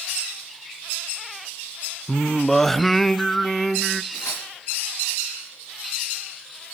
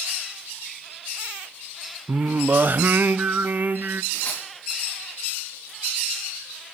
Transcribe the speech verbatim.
(no speech)